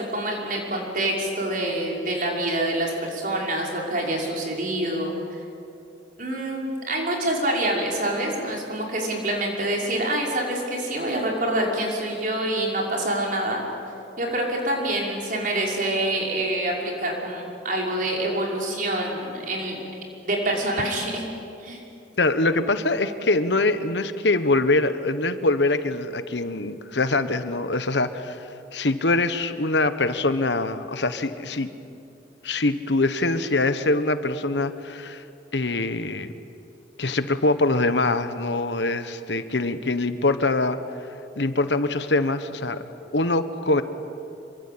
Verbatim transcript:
como en el contexto de, de la vida de las personas, lo que haya sucedido. Mm, hay muchas variables, ¿sabes? No es como que simplemente decir, ay, ¿sabes qué? Sí, voy a recordar quién soy yo y no ha pasado nada. Yo creo que también se merece eh, aplicar como algo de evolución en- de personaje. Claro, lo que pasa es que no es, no es que volver, no es volver a quien, a quien seas antes, ¿no? Es, o sea, si tú eres una persona, o sea, si, si, si tu esencia es ser una persona eh, que se preocupa por los demás, ¿no? Este, que le, que le importa, le importan muchos temas, o sea, uno co-